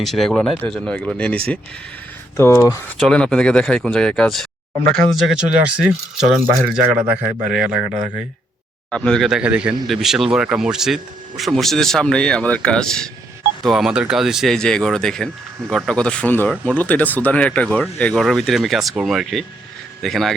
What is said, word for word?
হিংসিরা এগুলো নাই, তাই জন্য এগুলো নিয়ে নিছি। তো চলেন আপনাদেরকে দেখাই কোন জায়গায় কাজ। আমরা কাজের জায়গায় চলে আসছি, চলেন বাইরের জায়গাটা দেখাই, বাইরের এলাকাটা দেখাই আপনাদেরকে। দেখাই দেখেন বিশাল বড় একটা মসজিদ, অবশ্য মসজিদের সামনেই আমাদের কাজ। তো আমাদের কাজ হচ্ছে এই যে এই ঘরে দেখেন, ঘরটা কত সুন্দর। মূলত এটা সুদানের একটা ঘর, এই ঘরের ভিতরে আমি কাজ করবো আর কি। দেখেন আগে